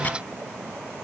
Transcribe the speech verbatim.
(no speech)